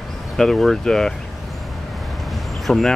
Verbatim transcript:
In other words, uh, from now